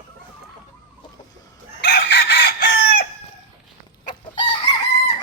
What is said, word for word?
(no speech)